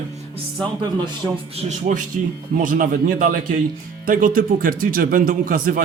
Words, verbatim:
Z całą pewnością w przyszłości, może nawet niedalekiej, tego typu kartridże będą ukazywać